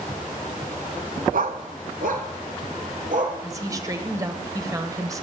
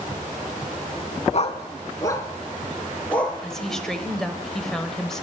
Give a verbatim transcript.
As he straightened up, he found himself